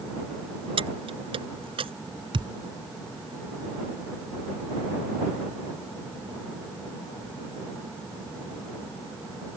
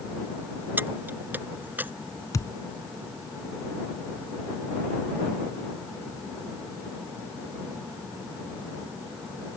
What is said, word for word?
(no speech)